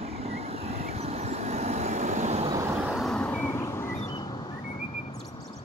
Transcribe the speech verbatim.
(no speech)